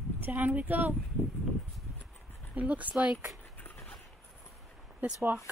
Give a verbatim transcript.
Down we go. It looks like this walk